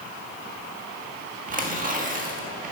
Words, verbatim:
(no speech)